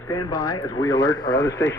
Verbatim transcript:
Stand by as we alert our other stations.